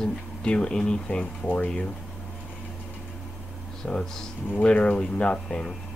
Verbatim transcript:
doesn't do anything for you. So it's literally nothing.